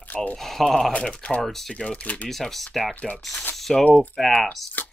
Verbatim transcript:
a lot of cards to go through. These have stacked up so fast.